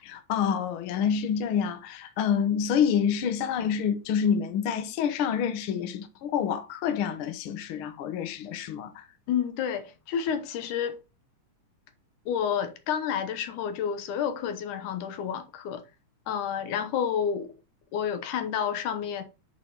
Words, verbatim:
哦，原来是这样。嗯，所以是相当于是就是你们在线上认识，也是通过网课这样的形式，然后认识的是吗？嗯，对，就是其实我刚来的时候，就所有课基本上都是网课，呃，然后我有看到上面